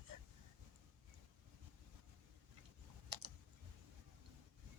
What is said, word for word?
(no speech)